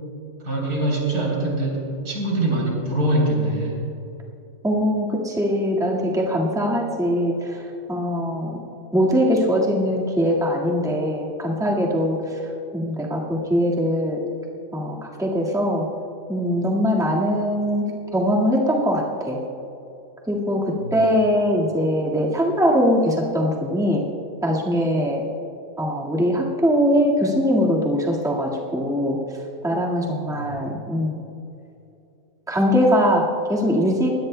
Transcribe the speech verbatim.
가기가 쉽지 않을 텐데 친구들이 많이 부러워했겠네. 어 그치. 난 되게 감사하지. 어 모두에게 주어지는 기회가 아닌데 감사하게도 음 내가 그 기회를 어 갖게 돼서 음 정말 많은 경험을 했던 것 같아. 그리고 그때 이제 내 상사로 계셨던 분이 나중에 어 우리 학교의 교수님으로도 오셨어 가지고 나랑은 정말 음 관계가 계속 유지